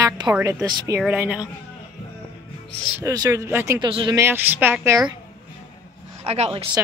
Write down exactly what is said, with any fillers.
back part of the spirit, I know. Those are, I think those are the masks back there. I got like seven.